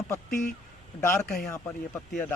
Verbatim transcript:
पत्ती डार्क है, यहाँ पर ये पत्तियाँ